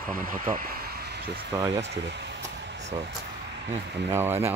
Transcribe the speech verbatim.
come and hook up just uh, yesterday. So yeah, and now I now